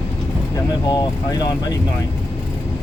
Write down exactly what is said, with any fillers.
ยังไม่พอใช้นอนไปอีกหน่อย